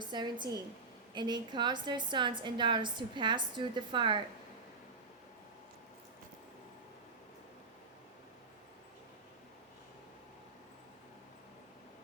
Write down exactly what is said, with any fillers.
seventeen. And they caused their sons and daughters to pass through the fire.